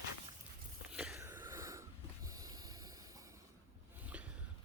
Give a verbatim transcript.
(no speech)